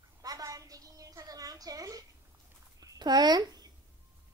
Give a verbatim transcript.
Baba, I'm digging into the mountain. Pardon?